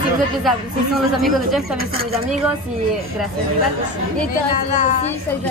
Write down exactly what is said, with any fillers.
Si vous êtes les, si sont los amigos de Jeff, también son mis amigos y gracias. Y de nada.